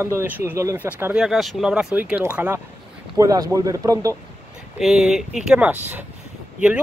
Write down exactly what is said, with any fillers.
de sus dolencias cardíacas. Un abrazo, Iker, ojalá puedas volver pronto. Eh, ¿Y qué más? Y el